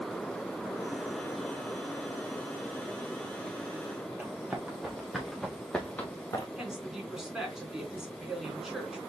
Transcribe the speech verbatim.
Hence the deep respect of the Episcopalian Church